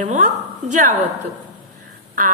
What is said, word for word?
ఏమో జావత్తు.